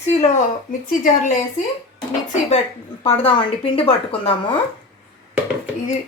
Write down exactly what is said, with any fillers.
మిక్సీలో మిక్సీ జార్లో వేసి మిక్సీ పడదామండి, పిండి పట్టుకుందాము. ఇది